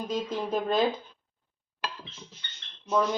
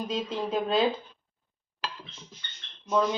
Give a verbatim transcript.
দিয়ে তিনটে ব্রেড, বড়